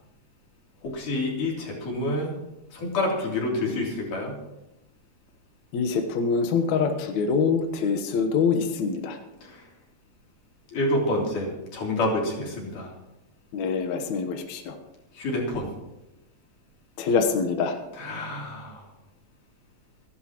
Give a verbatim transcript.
혹시 이 제품은 손가락 두 개로 들 수 있을까요? 이 제품은 손가락 두 개로 들 수도 있습니다. 일곱 번째, 정답을 치겠습니다. 네, 말씀해 보십시오. 휴대폰. 틀렸습니다.